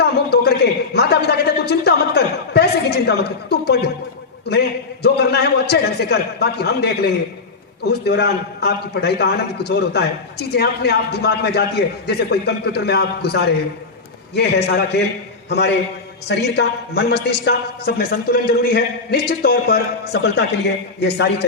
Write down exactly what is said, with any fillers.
मुंह धो करके माता पिता कहते तू चिंता मत कर, पैसे की चिंता मत कर, तू पढ़, तुम्हें जो करना है वो अच्छे ढंग से कर, बाकी हम देख लेंगे। तो उस दौरान आपकी पढ़ाई का आनंद कुछ और होता है, चीजें अपने आप दिमाग में जाती है, जैसे कोई कंप्यूटर में आप घुसा रहे हो। ये है सारा खेल हमारे शरीर का, मन मस्तिष्क का, सब में संतुलन जरूरी है। निश्चित तौर पर सफलता के लिए ये सारी